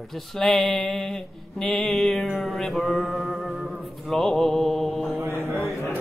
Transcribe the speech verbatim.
The Slaney River flows